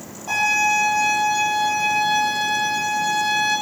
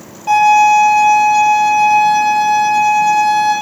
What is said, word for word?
(no speech)